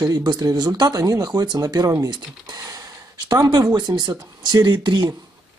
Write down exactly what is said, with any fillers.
и быстрый результат, они находятся на первом месте. Штампы восемьдесят серии три.